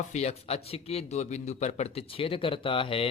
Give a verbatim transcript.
f x अक्ष के दो बिंदु पर प्रतिच्छेद करता है